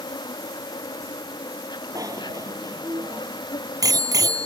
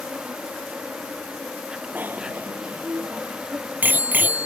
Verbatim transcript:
(no speech)